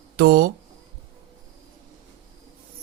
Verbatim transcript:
तो